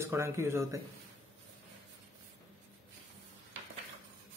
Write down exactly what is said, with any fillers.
చేసుకోవడానికి యూజ్ అవుతాయి.